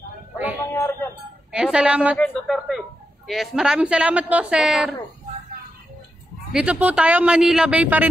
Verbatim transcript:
Walang mangyari dyan. Eh, salamat. Yes, maraming salamat po, sir. Dito po tayo, Manila Bay pa rin.